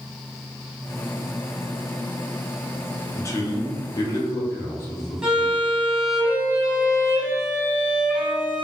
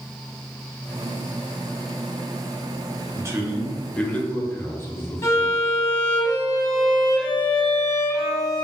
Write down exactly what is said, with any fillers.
Two biblical accounts of the